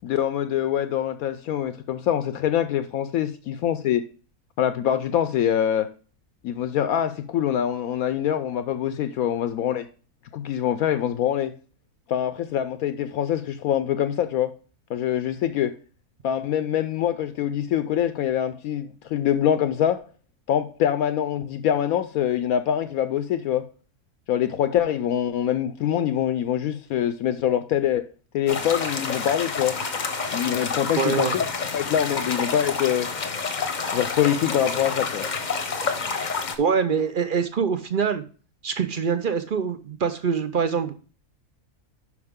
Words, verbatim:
de, en mode euh, ouais, d'orientation ou des trucs comme ça, on sait très bien que les Français, ce qu'ils font, c'est, enfin, la plupart du temps, c'est, euh, ils vont se dire, ah, c'est cool, on a, on, on a une heure, on va pas bosser, tu vois, on va se branler. Du coup, qu'est-ce qu'ils vont faire? Ils vont se branler. Enfin, après, c'est la mentalité française que je trouve un peu comme ça, tu vois. Enfin, je, je sais que, enfin, même, même moi, quand j'étais au lycée, au collège, quand il y avait un petit truc de blanc comme ça, par exemple, permanent, on dit permanence, euh, il y en a pas un qui va bosser, tu vois. Genre, les trois quarts, ils vont, même tout le monde, ils vont, ils vont juste se, se mettre sur leur télé, téléphone, ils vont parler, tu vois. Ils vont être contents qu'ils partent. Ils vont être là en mode, ils vont pas être euh, genre politique par rapport à ça, tu vois. Ouais, mais est- ce qu'au final, ce que tu viens de dire, est-ce que, parce que, je- par exemple,